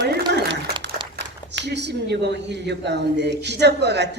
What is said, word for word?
얼마나 칠십육 억 인류 가운데 기적과 같은